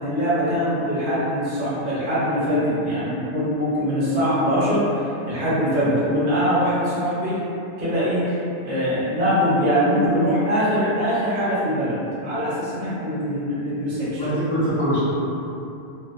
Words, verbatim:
اللعبة كانت للحد الص... لحد الفجر، يعني ممكن ممكن من الساعة حداشر لحد الفجر. كنا أنا وواحد صاحبي كده إيه، آه ناخد يعني ممكن نروح آخر آخر حاجة في البلد على أساس إن إحنا نت- نتبسط. عشان تجيب الفلوس.